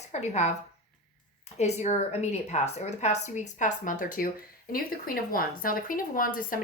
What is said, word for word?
card you have is your immediate past, over the past two weeks, past month or two. And you have the Queen of Wands. Now, the Queen of Wands is somebody